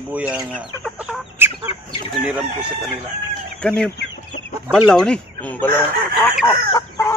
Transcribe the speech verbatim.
Buya nga hiniram ko sa kanila. Kani balaw ni? Mm, balaw.